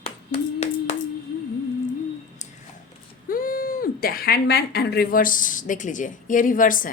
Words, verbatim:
the handman and reverse देख लीजिए, ये रिवर्स है,